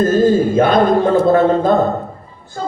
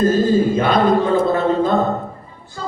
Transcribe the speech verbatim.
யார் வின் பண்ண போறாங்கன்னு தான்